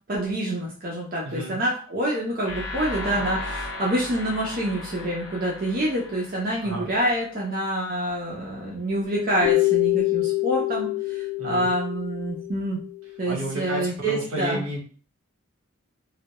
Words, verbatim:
подвижна, скажем так. То есть Мгм. она, ой, ну, как бы ходит, да, она обычно на машине всё время куда-то едет, то есть она не Ага. гуляет, она, э, не увлекается никаким спортом. Мгм. Ам, м, то А не есть, э, увлекается, потому здесь, что ей да. не